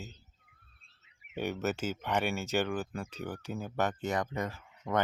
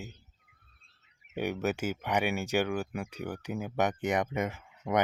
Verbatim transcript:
એવી બધી ભારેની જરૂરત નથી હોતી ને બાકી આપણે